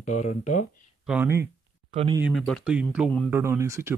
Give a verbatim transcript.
ఉంటారంట. కానీ కానీ ఈమె భర్త ఇంట్లో ఉండడు అనేసి